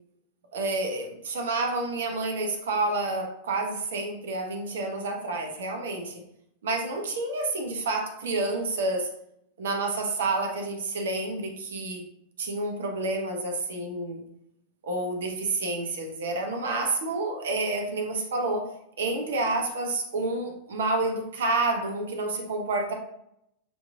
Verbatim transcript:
É, chamavam minha mãe na escola quase sempre há vinte anos atrás, realmente. Mas não tinha, assim, de fato, crianças na nossa sala que a gente se lembre que tinham problemas assim ou deficiências. Era no máximo, é, que nem você falou, entre aspas, um mal educado, um que não se comporta